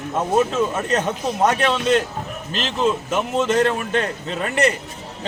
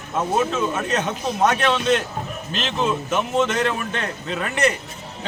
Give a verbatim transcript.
ఆ ఓటు అడిగే హక్కు మాకే ఉంది. మీకు దమ్ము ధైర్యం ఉంటే మీరు రండి.